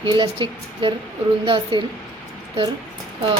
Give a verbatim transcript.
elastic जर रुंद असेल तर